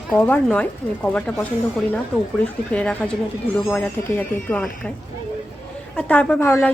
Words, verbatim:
Cover নয়, আমি কভারটা পছন্দ করি না, তো উপরে শুধু ফেলে রাখার জন্য একটু ধুলো ময়লা থেকে যাতে একটু আটকায়। আর তারপর ভালো লাগে